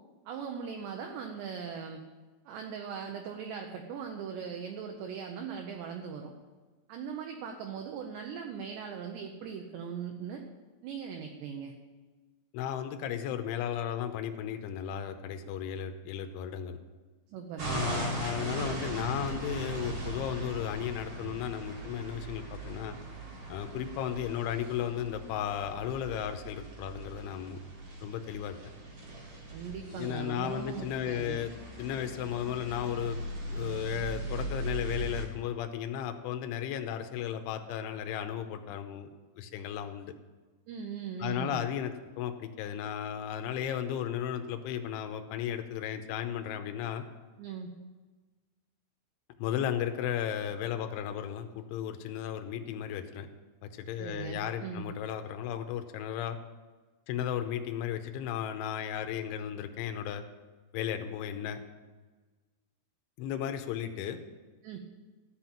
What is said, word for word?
அவங்க மூலியமா தான் அந்த அந்த அந்த தொழிலா இருக்கட்டும், அந்த ஒரு எந்த ஒரு துறையா இருந்தாலும் நல்லபடியா வளர்ந்து வரும். அந்த மாரி பார்க்கும்போது, ஒரு நல்ல மேலாளர் வந்து எப்படி இருக்கணும்னு நீங்க நினைக்கிறீங்க? நான் வந்து கடைசியா ஒரு மேலாளரா தான் பணி பண்ணிட்டு இருந்தேன். லா கடைசியா ஒரு ஏழு, ஏழு, எட்டு வருடங்கள். ஆ சூப்பருங்க. அதனால வந்து நான் வந்து ஒரு பொதுவா வந்து ஒரு அணிய நடத்தணும்னா, நான் முக்கியமா என்ன விஷயங்கள் பார்ப்பேன்னா, அ குறிப்பா வந்து என்னோட அணிக்குள்ள வந்து இந்த பா அலுவலக அரசியல் இருக்கக்கூடாதுங்கிறத நான் ரொம்ப தெளிவா இருப்பேன். கண்டிப்பாங்க. ஏன்னா ரொம்ப நான் வந்து ரொம்ப சின்ன வய முக்கியம் அது. சின்ன வயசுல மொத மொதல்ல நான் ஒரு அ தொடக்க நிலை வேலையில இருக்கும்போது பார்த்தீங்கன்னா, அப்போ வந்து நெறைய இந்த அரசியல்கள பார்த்து அதனால நெறைய அனுபவப்பட்ட அனுபவம் விஷயங்கள்லாம் உண்டு. ம், ம், அதனால அது ம். எனக்கு சுத்தமா பிடிக்காது. நான் அதனாலேயே வந்து ஒரு நிறுவனத்தில போய் இப்ப நான் வ பணி எடுத்துக்கிறேன், ஜாயின் பண்றேன் அப்டின்னா, ம். முதல்ல அங்க இருக்கிற வேலை பார்க்குற நபர்கள்லாம் கூப்பிட்டு ஒரு சின்னதா ஒரு மீட்டிங் மாரி வச்சுருவேன். வச்சுட்டு சரிங்க. யார் இப்ப ம். நம்மகிட்ட வேலை பார்க்குறாங்களோ அவங்ககிட்ட ஒரு சின்னதா சின்னதா ஒரு மீட்டிங் மாரி வச்சுட்டு, நான் நான் யாரு? எங்கேருந்து வந்திருக்கேன்? என்னோட வேலை அனுபவம் என்ன? இந்த மாரி சொல்லிட்டு ம்.